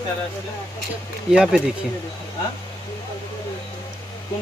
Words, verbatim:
यहाँ पे देखिए